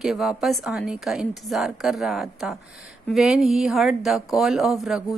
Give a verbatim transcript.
के वापस आने का इंतजार कर रहा था। When he heard the call of Raghu,